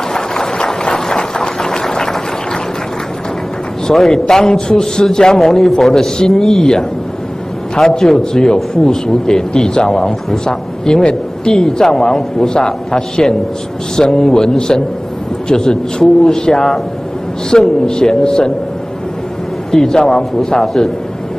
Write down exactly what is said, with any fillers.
所以当初释迦牟尼佛的心意啊，他就只有附属给地藏王菩萨，因为地藏王菩萨他现身闻身，就是出家圣贤身。地藏王菩萨是